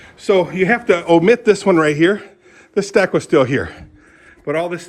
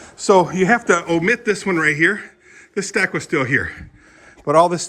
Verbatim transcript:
So you have to omit this one right here. This stack was still here, but all this